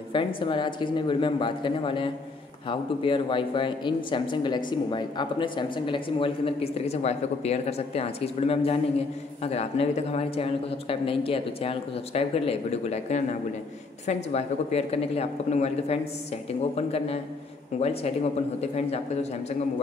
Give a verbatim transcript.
Friends, हमारे आज की इस नई वीडियो में हम बात करने वाले हैं how to pair wifi in Samsung Galaxy mobile. आप अपने सैमसंग गैलेक्सी मोबाइल के अंदर किस तरीके से वाईफाई को पेयर कर सकते हैं, आज की इस वीडियो में हम जानेंगे। अगर आपने अभी तक हमारे चैनल को सब्सक्राइब नहीं किया तो चैनल को सब्सक्राइब कर ले, वीडियो को लाइक करना ना भूलें। तो फ्रेंड्स, वाईफाई को पेयर करने के लिए आपको अपने मोबाइल के फ्रेंड्स सेटिंग ओपन करना है। मोबाइल सेटिंग ओपन होते फ्रेंड्स आपका जो सैमसंग का मोबाइल